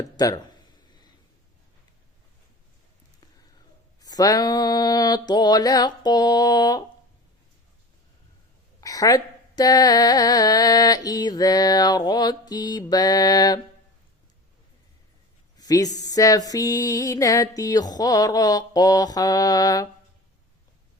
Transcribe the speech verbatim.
فانطلقا حتى إذا ركبا في السفينة خرقها